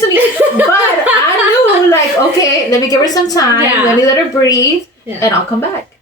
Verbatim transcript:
I knew, like, okay, let me give her some time. Yeah. Let me let her breathe, yeah. and I'll come back.